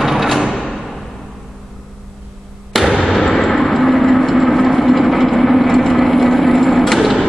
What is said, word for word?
(no speech)